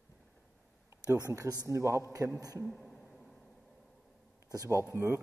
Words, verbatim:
Dürfen Christen überhaupt kämpfen? Ist das überhaupt möglich?